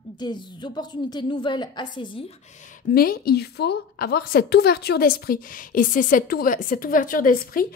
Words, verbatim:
des opportunités nouvelles à saisir, mais il faut avoir cette ouverture d'esprit. Et c'est cette, ouver cette ouverture d'esprit